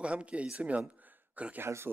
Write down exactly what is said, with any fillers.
함께 있으면 그렇게 할 수